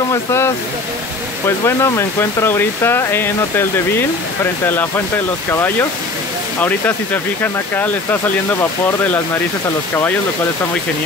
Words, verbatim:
¿Cómo estás? Pues bueno, me encuentro ahorita en Hotel de Ville, frente a la Fuente de los Caballos. Ahorita si se fijan acá le está saliendo vapor de las narices a los caballos, lo cual está muy genial.